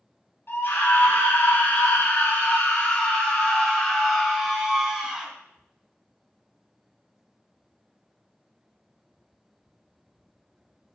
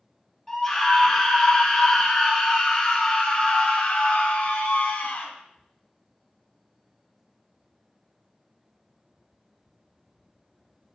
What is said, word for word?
(no speech)